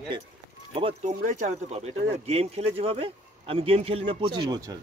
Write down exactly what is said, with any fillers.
বাবা তোমরাই চালাতে পারবে, এটা গেম খেলে যেভাবে আমি গেম খেলি না পঁচিশ বছর।